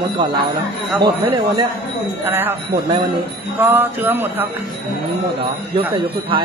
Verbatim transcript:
หมดก่อนเราแล้วหมดไหมเนี่ยวันเนี้ยอะไรครับหมดไหมวันนี้ก็ถือว่าหมดครับหมดเหรอยกแต่ยกสุดท้าย